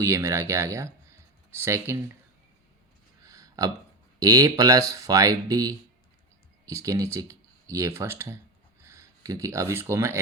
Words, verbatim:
तो ये मेरा क्या आ गया सेकंड। अब ए प्लस फाइव डी इसके नीचे ये फर्स्ट है, क्योंकि अब इसको मैं